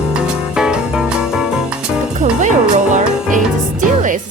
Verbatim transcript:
The conveyor roller is still